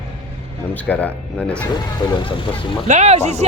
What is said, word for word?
ನಮಸ್ಕಾರ. ನನ್ನ ಹೆಸರು ಪೈಲ್ವಾನ್ ಸಂತೋಷ್ ಸಿಂಹ.